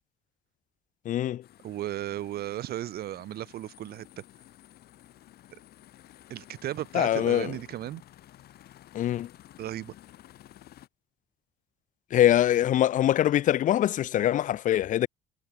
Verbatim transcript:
امم. و وباشا رزق عامل لها فولو في كل حته. الكتابه بتاعت الاغاني دي كمان امم رهيبه. هي هم هم كانوا بيترجموها بس مش ترجمة حرفية، هي ده